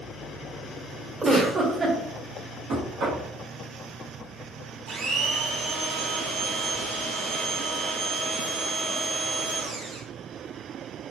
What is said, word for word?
(no speech)